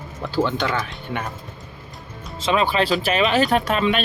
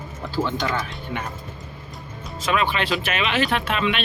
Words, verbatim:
วัตถุอันตรายนะครับสำหรับใครสนใจว่าเอ้ยถ้าทำได้